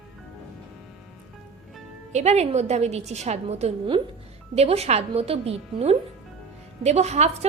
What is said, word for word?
এবার এর মধ্যে আমি দিচ্ছি স্বাদ মতো নুন, দেব স্বাদ মতো বিট নুন, দেব হাফ